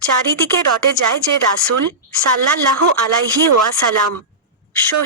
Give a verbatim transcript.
চারিদিকে রটে যায় যে রাসূল সাল্লাল্লাহু আলাইহি ওয়াসাল্লাম